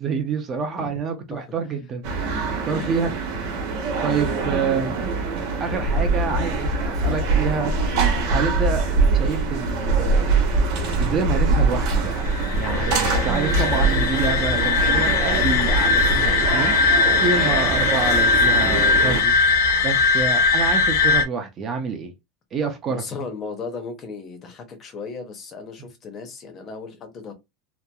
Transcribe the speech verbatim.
زي دي بصراحة يعني أنا كنت محتار جدا، محتار فيها. طيب آه، آخر حاجة عايز أسألك فيها، هل أنت شايف ال- إزاي أمارسها لوحدي بقى؟ يعني أنت عارف طبعا إن دي لعبة تنافسية، أقل عدد فيها اتنين، فيها أربعة لو فيها كارديو. بس آه، أنا عايز أجرب لوحدي، أعمل إيه؟ إيه بص، أفكارك؟ هو الموضوع ده ممكن يضحكك شوية، بس أنا شفت ناس، يعني أنا أول حد